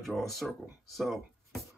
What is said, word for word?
draw a circle. So